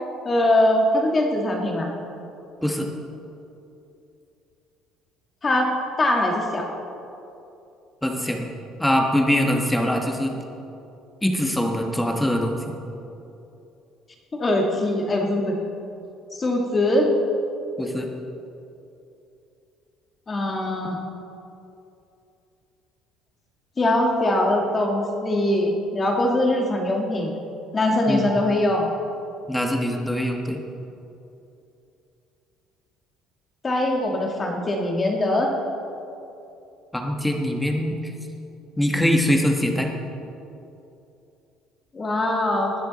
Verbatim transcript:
呃，它是电子产品吗？不是，它大还是小？很小啊，不没有很小啦，就是一只手能抓着的东西。耳机？哎，不是不是，梳子？不是，嗯、小小的东西，然后是日常用品，男生女生都嗯，会用，男生女生都会用，对。在我们的房间里面的。房间里面你可以随身携带。哇哦，